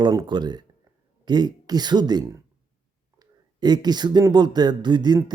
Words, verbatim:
পালন করে কি কিছুদিন। এই কিছুদিন বলতে দুই দিন